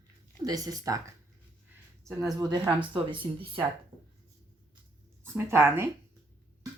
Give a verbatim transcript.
Десь ось так. Це в нас буде грам сто вісімдесят сметани.